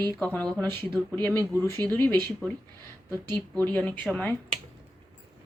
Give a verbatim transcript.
কখনো কখনো সিঁদুর পরি, আমি গুরু সিঁদুরই বেশি পরি, তো টিপ পরি অনেক সময়।